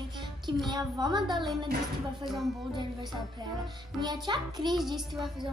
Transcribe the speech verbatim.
que minha avó Madalena disse que vai fazer um bolo de aniversário pra ela. Minha tia Cris disse que vai fazer um